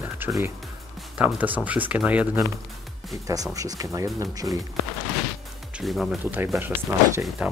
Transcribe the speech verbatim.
czyli tamte są wszystkie na jednym i te są wszystkie na jednym, czyli, czyli mamy tutaj B szesnaście i tam